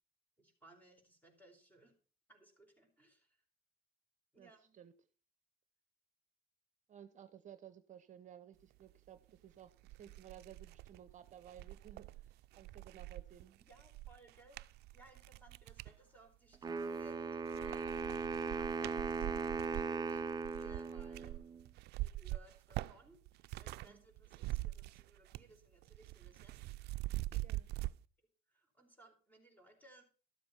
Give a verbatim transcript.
Ich freue mich, das Wetter ist schön. Alles gut, ja. Ja, Das stimmt. Bei uns auch das Wetter super schön. Wir haben richtig Glück. Ich glaube, das ist auch geprägt von einer sehr guten Stimmung gerade dabei. Kann ich das so nachvollziehen. ja, voll, gell? Ja, interessant, wie das Wetter so auf die Stimmung wirkt. Gehört davon. Das heißt, etwas interessiert uns Psychologie, deswegen erzähle ich dir das jetzt. Gerne. Und zwar, wenn die Leute